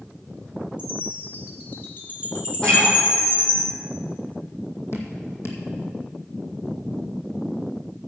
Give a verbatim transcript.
(no speech)